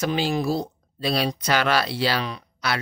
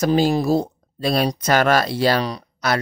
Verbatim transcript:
seminggu dengan cara yang